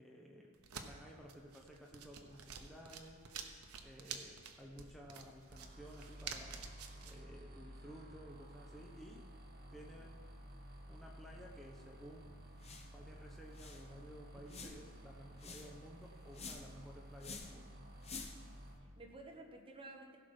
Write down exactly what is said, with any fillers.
Eh, la N A I para satisfacer casi todas sus necesidades. Eh, hay muchas instalaciones así para eh, disfrute y cosas así. Y tiene una playa que, según varias reseñas de varios países, es la mejor playa del mundo o una de las mejores playas del mundo. ¿Me puedes repetir nuevamente